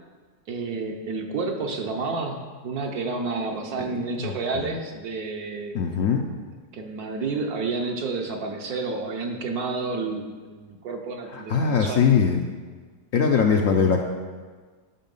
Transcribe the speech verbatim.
Eh, El cuerpo se llamaba, una que era una basada en hechos reales de Ujú. que en Madrid habían hecho desaparecer o habían quemado el, el cuerpo de una, de una Ah, persona. sí. Era de la misma de la